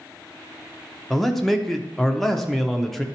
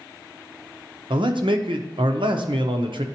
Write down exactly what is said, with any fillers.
Now let's make it our last meal on the trip